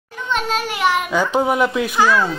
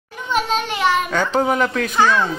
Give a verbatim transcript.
Apple वाला पेश ले आऊं?